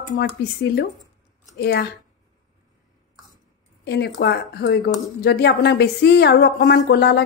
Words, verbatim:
মই পিছিলো এয়া এনেকুৱা হৈ গ'ল যদি আপোনাক বেছি আৰু অকমান কোলা